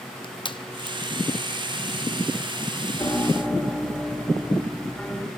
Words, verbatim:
(no speech)